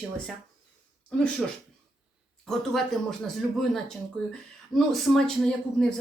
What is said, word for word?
вчилася. Ну що ж, готувати можна з любою начинкою. Ну, смачно, яку б не взяла.